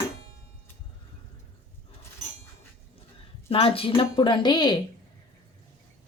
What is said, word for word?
నా చిన్నప్పుడు అండి